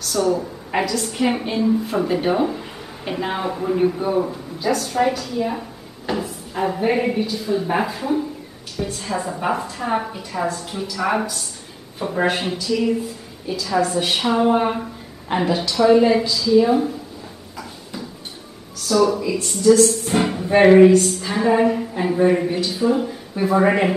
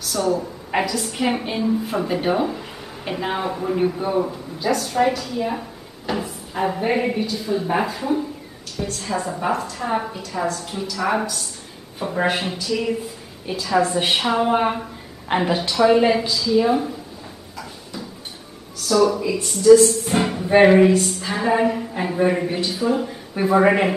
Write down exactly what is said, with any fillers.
So I just came in from the door, and now when you go just right here is a very beautiful bathroom. It has a bathtub, it has two tubs for brushing teeth, it has a shower and a toilet here. So it's just very standard and very beautiful. We've already